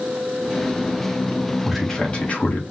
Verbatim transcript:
What do you fancy it would